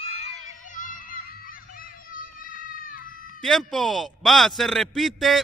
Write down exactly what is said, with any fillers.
Tiempo, va, se repite.